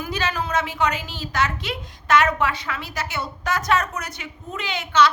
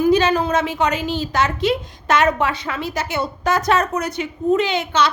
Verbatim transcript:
ইন্দিরা নোংরামি করেনি, তার কি তার বা স্বামী তাকে অত্যাচার করেছে, কুড়ে